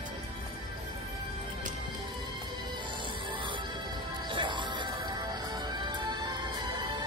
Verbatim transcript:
(no speech)